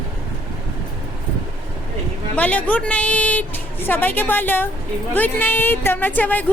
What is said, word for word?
বলো good night, সবাইকে বলো গুড নাইট, তোমরা সবাই